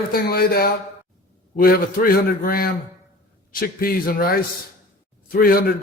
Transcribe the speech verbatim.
Everything laid out. We have a three hundred gram chickpeas and rice, three hundred